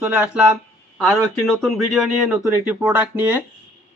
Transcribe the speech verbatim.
চলে আসলাম আরও একটি নতুন ভিডিও নিয়ে, নতুন একটি প্রোডাক্ট নিয়ে।